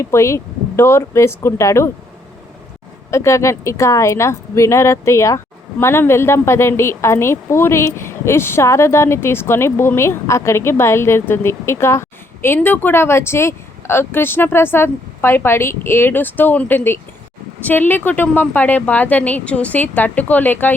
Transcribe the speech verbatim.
పోయి డోర్ వేసుకుంటాడు. గగన్ ఇక ఆయన వినరత్తయ్య, మనం వెళ్దాం పదండి అని పూరి శారదాన్ని తీసుకొని భూమి అక్కడికి బయలుదేరుతుంది. ఇక ఇందు కూడా వచ్చి కృష్ణప్రసాద్ పై పడి ఏడుస్తూ ఉంటుంది. చెల్లి కుటుంబం పడే బాధని చూసి తట్టుకోలేక